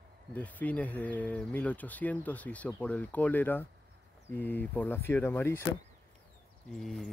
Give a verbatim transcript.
de fines de mil ochocientos, se hizo por el cólera y por la fiebre amarilla, y